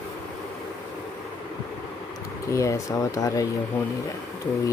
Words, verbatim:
कि ऐसा बता रही है हो नहीं रहा, तो